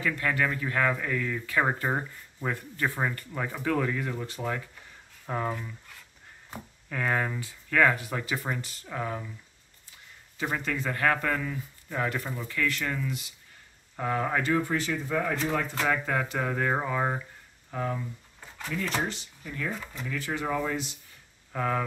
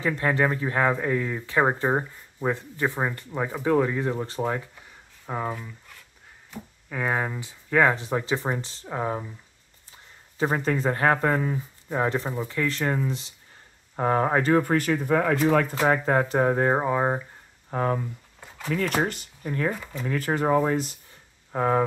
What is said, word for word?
in Pandemic, you have a character with different, like, abilities, it looks like. Um, and, yeah, just, like, different, um, different things that happen, uh, different locations. Uh, I do appreciate the fact, I do like the fact that uh, there are um, miniatures in here. And miniatures are always... Uh,